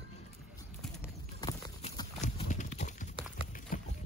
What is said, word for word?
(no speech)